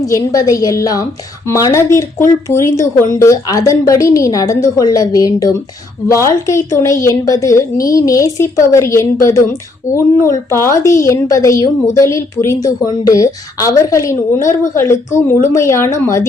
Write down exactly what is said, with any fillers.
என்பதையெல்லாம் மனதிற்குள் புரிந்து கொண்டு அதன்படி நீ நடந்து கொள்ள வேண்டும். வாழ்க்கை துணை என்பது நீ நேசிப்பவர் என்பதும் உன்னுள் பாதி என்பதையும் முதலில் புரிந்து கொண்டு அவர்களின் உணர்வுகளுக்கு முழுமையான மதிப்பு